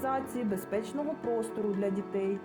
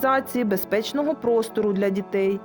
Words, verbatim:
безпечного простору для дітей.